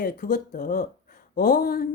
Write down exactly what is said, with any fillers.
그것도 온